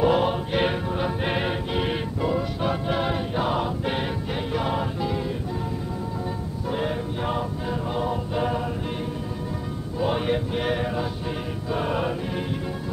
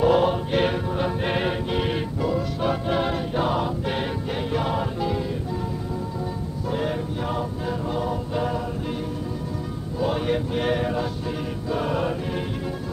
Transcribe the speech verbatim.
Zemlja te roverii, pojemniera și cării,